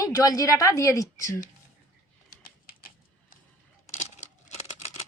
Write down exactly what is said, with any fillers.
জলজিরাটা দিয়ে দিচ্ছি।